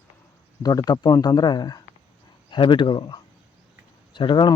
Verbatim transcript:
ದೊಡ್ಡ ತಪ್ಪು ಅಂತಂದರೆ ಹ್ಯಾಬಿಟ್ಗಳು. ಚಟಗಳನ್ನ